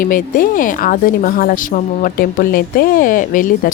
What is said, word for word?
మేమైతే ఆదోని మహాలక్ష్మమ్మ టెంపుల్ని అయితే వెళ్ళి